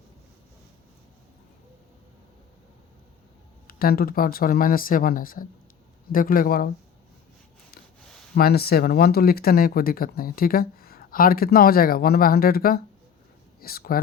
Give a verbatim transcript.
Ten to the power sorry minus seven है शायद, देख लो एक बार और, माइनस सेवन। वन तो लिखते नहीं, कोई दिक्कत नहीं, ठीक है। आर कितना हो जाएगा, वन बाई हंड्रेड का स्क्वायर